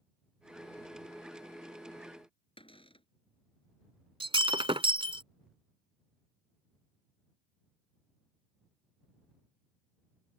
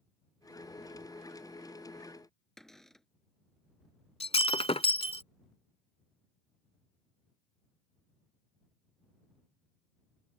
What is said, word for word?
(no speech)